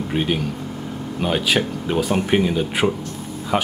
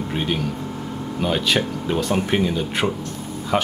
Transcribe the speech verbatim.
breathing. Now I checked, there was some pain in the throat.